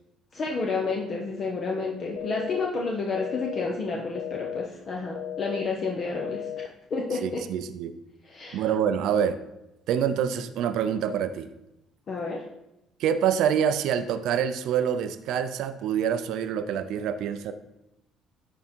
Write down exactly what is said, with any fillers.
Seguramente, sí, seguramente. Lástima por los lugares que se quedan sin árboles, pero pues, ajá, la migración de árboles. Sí, sí, sí. Bueno, bueno, a ver, tengo entonces una pregunta para ti. A ver. ¿Qué pasaría si al tocar el suelo descalza pudieras oír lo que la tierra piensa?